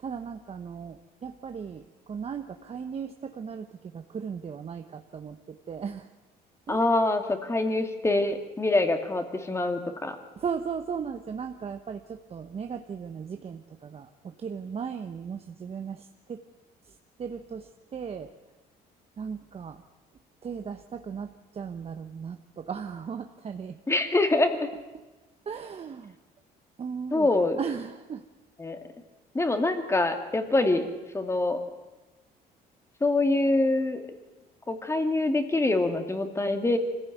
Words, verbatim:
ただなんかあのやっぱりこうなんか介入したくなる時が来るんではないかと思っててああ、そう、介入して未来が変わってしまうとか。そうそうそうなんですよ。なんかやっぱりちょっとネガティブな事件とかが起きる前にもし自分が知って知ってるとしてなんか手出したくなっちゃうんだろうなとか思ったりうんそう、えーでもなんかやっぱりそのそういうこう介入できるような状態で